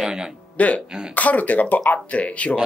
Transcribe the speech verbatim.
で、カルテがバーって広が